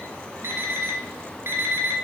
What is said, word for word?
(no speech)